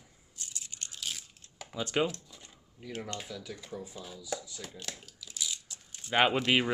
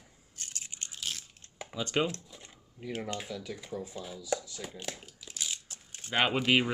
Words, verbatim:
Let's go. Need an authentic profiles signature. That would be really